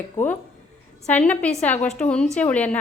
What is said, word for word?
ಸಣ್ಣ ಪೀಸ್ ಆಗುವಷ್ಟು ಹುಣಸೆ ಹುಳಿಯನ್ನು